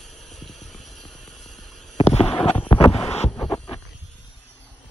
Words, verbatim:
(no speech)